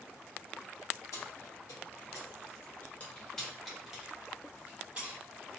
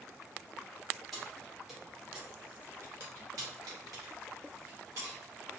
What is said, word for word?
(no speech)